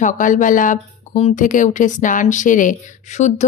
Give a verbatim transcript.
সকালবেলা ঘুম থেকে উঠে স্নান সেরে শুদ্ধ